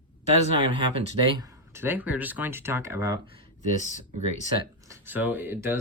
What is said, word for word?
that is not going to happen today. Today, we're just going to talk about this great set. So it does